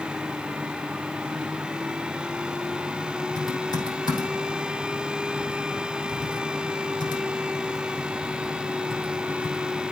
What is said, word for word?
(no speech)